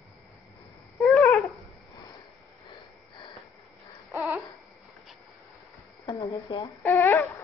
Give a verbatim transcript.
Kan aja sih ya.